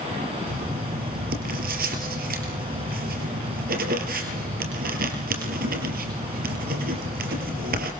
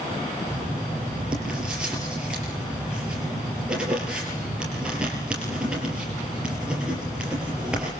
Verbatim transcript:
(no speech)